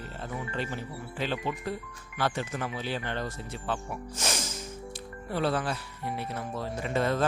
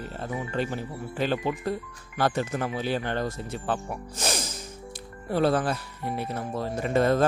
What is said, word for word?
அதுவும் ட்ரை பண்ணி பார்ப்போம். ட்ரையில் போட்டு நாற்று எடுத்து நம்ம வெளியே நடவு செஞ்சு பார்ப்போம். இவ்வளோதாங்க இன்றைக்கி நம்ம இந்த ரெண்டு விதை